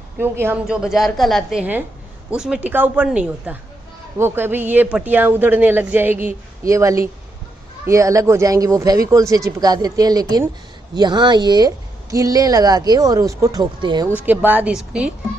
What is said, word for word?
क्योंकि हम जो बाजार का लाते हैं उसमें टिकाऊपन नहीं होता। वो कभी ये पट्टियाँ उधड़ने लग जाएगी, ये वाली ये अलग हो जाएंगी, वो फेविकोल से चिपका देते हैं। लेकिन यहाँ ये कीलें लगा के और उसको ठोकते हैं, उसके बाद इसकी